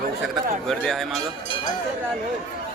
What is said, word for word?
बघू शकता खूप गर्दी आहे मागं.